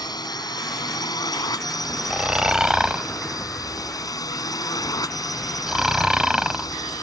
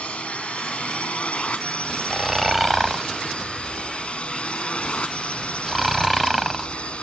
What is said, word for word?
(no speech)